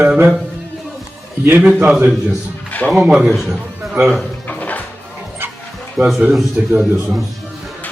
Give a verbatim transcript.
beraber yemin tazeleyeceğiz. Tamam mı arkadaşlar? Evet. Ben söyleyeyim, siz tekrar ediyorsunuz.